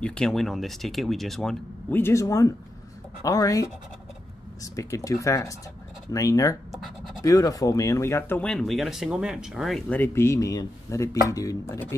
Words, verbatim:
You can't win on this ticket. We just won. We just won. Alright. Speaking too fast. Niner. Beautiful, man. We got the win. We got a single match. Alright, let it be, man. Let it be, dude. Let it be.